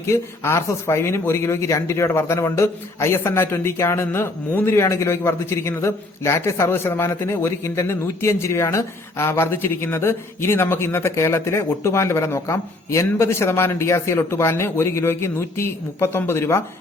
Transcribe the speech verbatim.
R S S ഫൈവിനും ഒരു കിലോയ്ക്ക് രണ്ട് രൂപയുടെ വർധനവുണ്ട്. ഐ എസ് എൻ ആ ട്വന്റിക്കാണ് ഇന്ന് മൂന്ന് രൂപയാണ് കിലോയ്ക്ക് വർദ്ധിച്ചിരിക്കുന്നത്. ലാറ്റക്സ് അറുപത് ശതമാനത്തിന് ഒരു ക്വിന്റലിന് നൂറ്റിയഞ്ച് രൂപയാണ് വർദ്ധിച്ചിരിക്കുന്നത്. ഇനി നമുക്ക് ഇന്നത്തെ കേരളത്തിലെ ഒട്ടുപാലിന്റെ വില നോക്കാം. എൺപത് ശതമാനം ഡി ആർ സി എൽ ഒട്ടുപാലിന് ഒരു കിലോയ്ക്ക് നൂറ്റി മുപ്പത്തി ഒമ്പത് രൂപ,